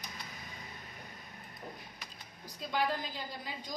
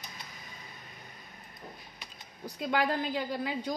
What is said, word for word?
उसके बाद हमें क्या करना है, जो